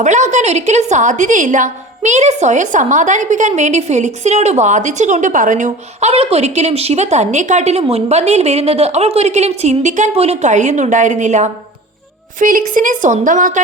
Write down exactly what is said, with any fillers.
അവളാകാൻ ഒരിക്കലും സാധ്യതയില്ല. മീര സ്വയം സമാധാനിപ്പിക്കാൻ വേണ്ടി ഫെലിക്സിനോട് വാദിച്ചുകൊണ്ട് പറഞ്ഞു. അവൾക്കൊരിക്കലും ശിവ തന്നെക്കാട്ടിലും മുൻപന്തിയിൽ വരുന്നത് അവൾക്കൊരിക്കലും ചിന്തിക്കാൻ പോലും കഴിയുന്നുണ്ടായിരുന്നില്ല. ഫെലിക്സിനെ സ്വന്തമാക്കാൻ